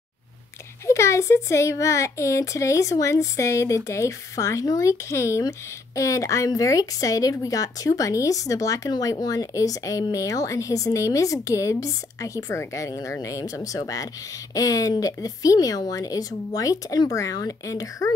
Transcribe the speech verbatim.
Hey guys, it's Ava, and today's Wednesday. The day finally came, and I'm very excited. We got two bunnies. The black and white one is a male, and his name is Gibbs. I keep forgetting their names. I'm so bad. And the female one is white and brown, and her